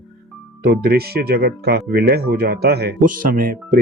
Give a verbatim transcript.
तो दृश्य जगत का विलय हो जाता है। उस समय